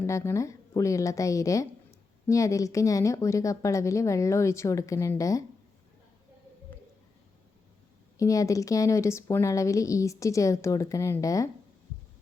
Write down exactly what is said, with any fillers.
ഉണ്ടാക്കണ പുളിയുള്ള തൈര്. ഇനി അതിലേക്ക് ഞാൻ ഒരു കപ്പ് അളവിൽ വെള്ളം ഒഴിച്ച് കൊടുക്കുന്നുണ്ട്. ഇനി അതിലേക്ക് ഞാൻ ഒരു സ്പൂൺ അളവിൽ ഈസ്റ്റ് ചേർത്ത് കൊടുക്കുന്നുണ്ട്.